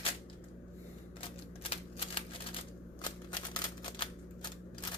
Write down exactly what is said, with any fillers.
(no speech)